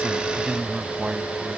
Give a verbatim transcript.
So it didn't work wired for it.